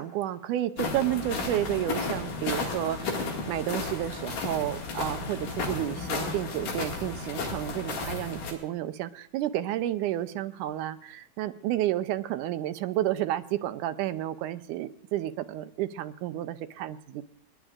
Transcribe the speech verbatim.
过，可以就专门就设一个邮箱，比如说买东西的时候啊、或者出去旅行、订酒店、订行程这种，他要你提供邮箱，那就给他另一个邮箱好啦。那那个邮箱可能里面全部都是垃圾广告，但也没有关系，自己可能日常更多的是看自己